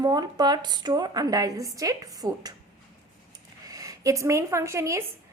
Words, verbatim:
small part store undigested food. Its main function is